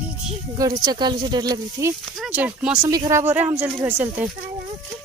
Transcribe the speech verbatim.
गढ़ चक्का से डर लग रही थी। मौसम भी खराब हो रहा है, हम जल्दी घर चलते हैं।